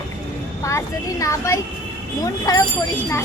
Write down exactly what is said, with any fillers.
পাঁচ যদি না পাই মন খারাপ করিস না।